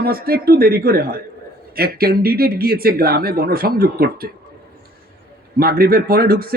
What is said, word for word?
নামাজটা একটু দেরি করে হয়। এক ক্যান্ডিডেট গিয়েছে গ্রামে গণসংযোগ করতে, মাগরিবের পরে ঢুকছে,